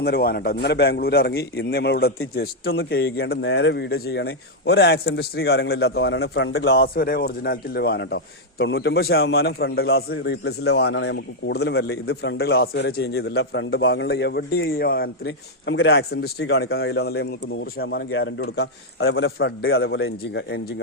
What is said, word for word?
ഇന്നലെ വാനാട്ടോ ഇന്നലെ ബാംഗ്ലൂർ ഇറങ്ങി ഇന്ന് നമ്മളിവിടെ എത്തി ജസ്റ്റ് ഒന്ന് കേൾക്കാണ്ട് നേരെ വീഡിയോ ചെയ്യാണ്. ഒരു ആക്സിഡന്റ് ഹിസ്റ്ററി കാര്യങ്ങളില്ലാത്ത വാനാണ്. ഫ്രണ്ട് ഗ്ലാസ് വരെ ഒറിജിനാലിറ്റി ഉള്ള വാനാട്ടോ. തൊണ്ണൂറ്റൊമ്പത് ശതമാനം ഫ്രണ്ട് ഗ്ലാസ് റീപ്ലേസ് ഉള്ള വാനാണ് നമുക്ക് കൂടുതലും വരല്. ഇത് ഫ്രണ്ട് ഗ്ലാസ് വരെ ചേഞ്ച് ചെയ്തില്ല. ഫ്രണ്ട് ഭാഗങ്ങളിൽ എവിടെ ഈ വാഹനത്തിന് നമുക്കൊരു ആക്സിഡന്റ് ഹിസ്റ്ററി കാണിക്കാൻ കഴിയില്ല എന്നുള്ളത് നമുക്ക് നൂറ് ശതമാനം ഗ്യാരണ്ടി കൊടുക്കാം. അതേപോലെ ഫ്ലഡ്, അതേപോലെ എഞ്ചിൻ എഞ്ചിൻ